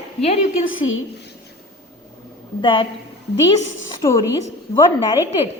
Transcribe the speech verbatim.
Here you can see that these stories were narrated